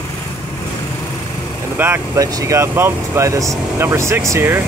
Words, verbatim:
in the back, but she got bumped by this number six here.